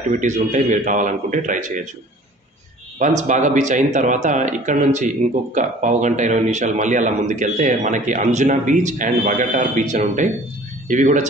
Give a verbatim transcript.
Activities ఉంటాయి, మీరు కావాలనుకుంటే ట్రై చేయొచ్చు. వన్స్ బాగా బీచ్ అయిన తర్వాత ఇక్కడ నుంచి ఇంకొక పావు గంట ఇరవై నిమిషాలు మళ్ళీ అలా ముందుకెళ్తే మనకి అంజునా బీచ్ అండ్ వగటార్ బీచ్ అని ఉంటాయి. ఇవి కూడా